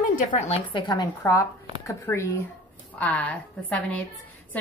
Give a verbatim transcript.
In different lengths. They come in crop, capri, uh, the seven eighths.